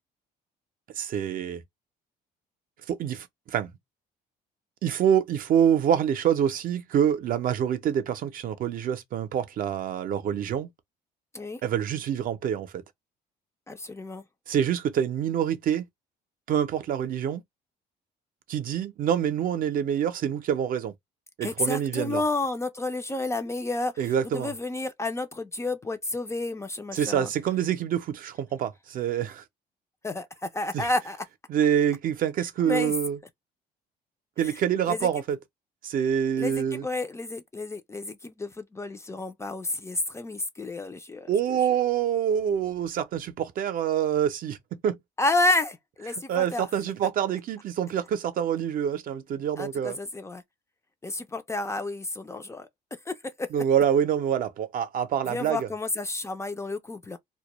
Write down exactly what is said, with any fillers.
C'est faut il f enfin, il faut il faut voir les choses aussi que la majorité des personnes qui sont religieuses, peu importe la leur religion, Oui, elles veulent juste vivre en paix, en fait. absolument. C'est juste que tu as une minorité, peu importe la religion, qui dit: «Non, mais nous, on est les meilleurs, c'est nous qui avons raison» et le problème, il vient de là. Exactement, notre religion est la meilleure. Vous devez Exactement. venir à notre Dieu pour être sauvés, machin, C'est ça, machin. c'est comme des équipes de foot, je comprends pas. C'est c'est qu enfin, qu'est-ce Mais c que quel est quel est le les rapport, en équipes fait? les équipes, C'est ouais, les é les é les équipes de football, ils seront pas aussi extrémistes que les religieux, je te jure. oh! Certains supporters, heu, si. Ah ouais! Les Heu, supporters. certains supporters d'équipe, ils sont pires que certains religieux, hein, je tiens à te dire En donc tout cas, heu, ça, c'est vrai. Les supporters, ah oui, ils sont dangereux. donc voilà, oui, non, mais voilà, pour à à part la Viens voir blague comment ça se chamaille dans le couple.